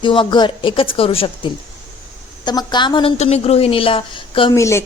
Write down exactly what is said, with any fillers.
किंवा घर एकच करू शकतील. तर मग का म्हणून तुम्ही गृहिणीला कमी लेख